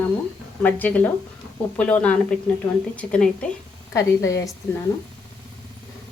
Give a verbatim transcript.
మజ్జిగలో ఉప్పులో నానబెట్టినటువంటి చికెన్ అయితే కర్రీలో వేస్తున్నాను.